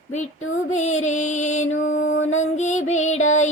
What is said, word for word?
ಬಿಟ್ಟು ಬೇರೆ ಏನು ನಂಗೆ ಬೇಡ